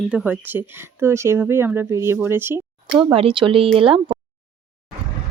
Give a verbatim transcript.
কিন্তু হচ্ছে। তো সেইভাবেই আমরা বেরিয়ে পড়েছি। তো বাড়ি চলেই এলাম।